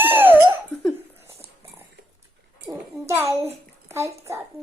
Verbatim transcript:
Gel. Kalk kalk.